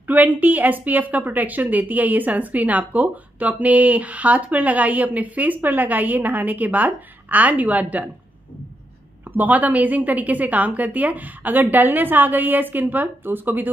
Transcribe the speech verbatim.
Twenty S P F का protection देती है ये सनस्क्रीन आपको। तो अपने हाथ पर लगाइए, अपने फेस पर लगाइए नहाने के बाद, एंड यू आर डन। बहुत अमेजिंग तरीके से काम करती है। अगर डलनेस आ गई है स्किन पर तो उसको भी